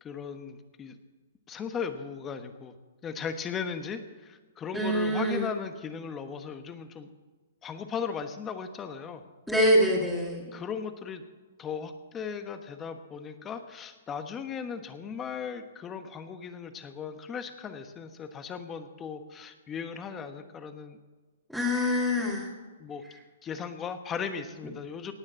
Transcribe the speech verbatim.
그런 이 상사 여부가 아니고 그냥 잘 지내는지 그런 거를 음. 확인하는 기능을 넘어서 요즘은 좀 광고판으로 많이 쓴다고 했잖아요. 네네네. 그런 것들이 더 확대가 되다 보니까 나중에는 정말 그런 광고 기능을 제거한 클래식한 에스엔에스가 다시 한번 또 유행을 하지 않을까라는 아. 뭐 예상과 바람이 있습니다. 요즘